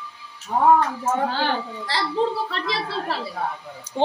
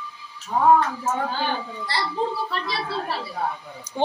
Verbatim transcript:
हां ज्यादा एक गुड़ को खटिया से खा लेगा।